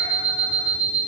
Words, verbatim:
(no speech)